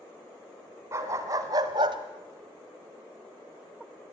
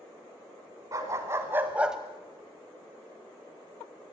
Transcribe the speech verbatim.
(no speech)